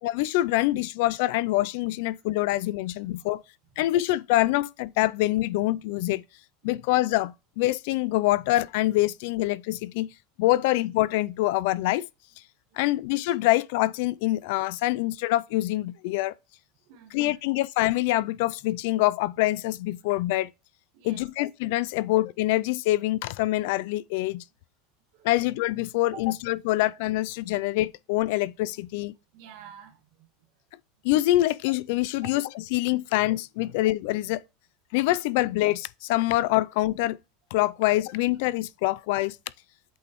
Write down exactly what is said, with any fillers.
Uh, we should run dishwasher and washing machine at full load, as you mentioned before, and we should turn off the tap when we don't use it, because uh, wasting water and wasting electricity both are important to our life. And we should dry clothes in in uh, sun instead of using dryer, Mhm. creating a family habit of switching off appliances before bed, Yes, educate children about energy saving from an early age, as you told before, install solar panels to generate own electricity, yeah, using like you sh- we should use ceiling fans with re- res- reversible blades, summer or counter clockwise, winter is clockwise,